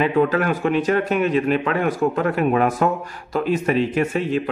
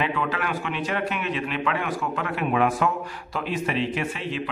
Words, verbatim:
Total है उसको नीचे रखेंगे, जितने पढ़े उसको ऊपर रखेंगे, गुणा सौ। तो इस तरीके से ये